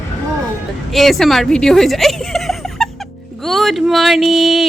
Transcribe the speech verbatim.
ASMR video হয়ে যায়। Good morning.